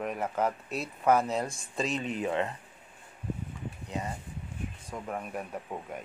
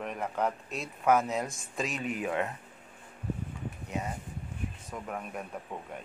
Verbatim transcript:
Perlacat, eight panels, three layer. Yan. Sobrang ganda po guys.